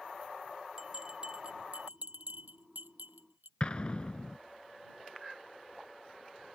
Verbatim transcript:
(no speech)